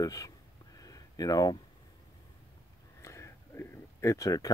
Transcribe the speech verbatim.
You know, it's a